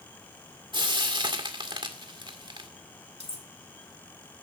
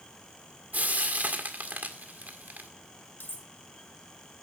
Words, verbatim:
(no speech)